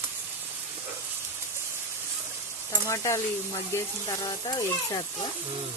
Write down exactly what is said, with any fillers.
టమాటాలు మగ్గేసిన తర్వాత ఎగ్స్ వేస్తా.